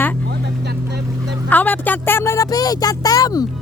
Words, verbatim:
เอาแบบจัดเต็มเลยนะพี่จัดเต็ม